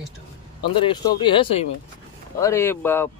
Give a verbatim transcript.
अंदर स्ट्रॉबेरी है सही में? अरे बाप